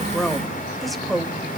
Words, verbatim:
Bro, this pro